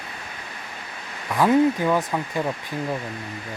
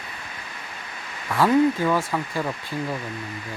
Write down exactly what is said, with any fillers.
방 대화 상태로 핀 거겠는데